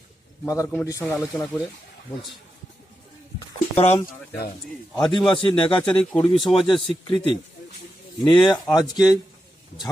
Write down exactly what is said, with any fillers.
Mother কমিটির সঙ্গে আলোচনা করে বলছি। আদিবাসী নেগাচারী কর্মী সমাজের স্বীকৃতি নিয়ে আজকে